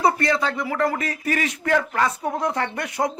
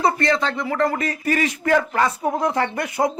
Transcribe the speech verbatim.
Pair থাকবে মোটামুটি তিরিশ পেয়ার প্লাস কবুতর থাকবে। সব